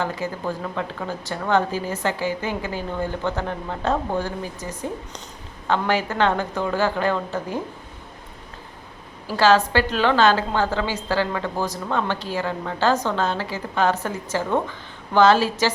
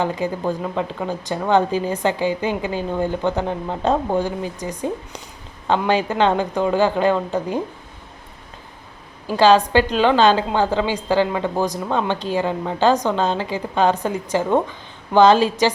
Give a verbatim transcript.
వాళ్ళకైతే భోజనం పట్టుకొని వచ్చాను. వాళ్ళు తినేసాక అయితే ఇంకా నేను వెళ్ళిపోతాను అనమాట. భోజనం ఇచ్చేసి అమ్మ అయితే నాన్నకు తోడుగా అక్కడే ఉంటుంది. ఇంకా హాస్పిటల్లో నాన్నకి మాత్రమే ఇస్తారనమాట భోజనం, అమ్మకి ఇయ్యరనమాట. సో నాన్నకైతే పార్సల్ ఇచ్చారు. వాళ్ళు ఇచ్చే